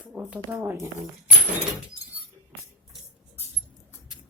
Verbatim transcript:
Orada da var yani.